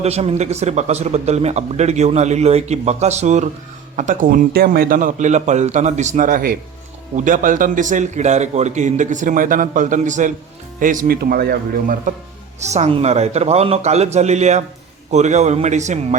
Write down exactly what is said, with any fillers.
दशम हिंद केसरी बकासूरबद्दल मी अपडेट घेऊन आलेलो आहे की बकासूर आता कोणत्या मैदानात आपल्याला पळताना दिसणार आहे. उद्या पळताना दिसेल की डायरेक्ट वडकी हिंद केसरी मैदानात पळताना दिसेल हेच मी तुम्हाला या व्हिडिओ मार्फत सांगणार आहे. तर भावांनो, कालच झालेल्या कोरेगाव एमआयडीसी